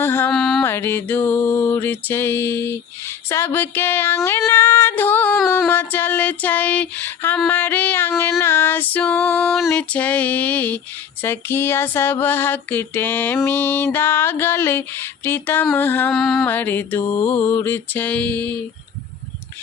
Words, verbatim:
हम दूर छै, सबके अंगना धूम मचल छै, हमारे अंगना सुन छै। सखिया सब हकटेमी दागल, प्रीतम हमर दूर छै।